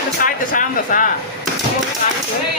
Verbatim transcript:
Kahit kasama sa.